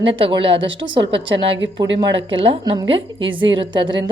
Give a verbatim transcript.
ಎಣ್ಣೆ ತಗೊಳ್ಳಿ, ಆದಷ್ಟು ಸ್ವಲ್ಪ ಚೆನ್ನಾಗಿ ಪುಡಿ ಮಾಡೋಕ್ಕೆಲ್ಲ ನಮಗೆ ಈಸಿ ಇರುತ್ತೆ. ಅದರಿಂದ